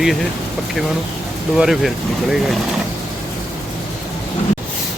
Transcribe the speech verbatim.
ਇਹ ਪੱਖੇ ਵਾਂਗੂ ਦੁਬਾਰੇ ਫੇਰ ਨਿਕਲੇਗਾ ਜੀ।